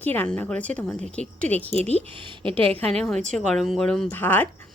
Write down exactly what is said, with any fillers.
কি রান্না করেছে তোমাদেরকে একটু দেখিয়ে দিই। এটা এখানে হয়েছে গরম গরম ভাত,